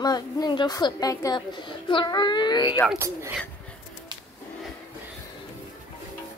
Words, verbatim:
But then they'll flip back up.